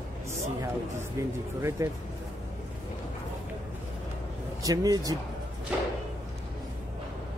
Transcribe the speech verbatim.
See how it is being decorated. جميل جدا.